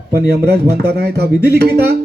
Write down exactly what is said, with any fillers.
पण यमराज म्हणता नाही, हा विधी लिखिता